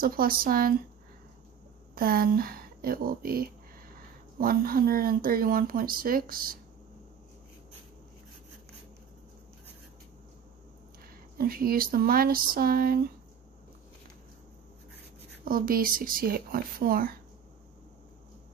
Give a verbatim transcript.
the plus sign, then it will be one hundred thirty-one point six. And if you use the minus sign, it will be sixty-eight point four.